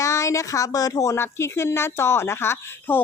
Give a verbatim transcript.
ได้นะคะเบอร์โทรนัดที่ขึ้นหน้าจอนะคะโทร